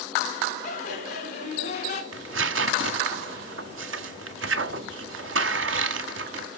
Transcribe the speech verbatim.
(no speech)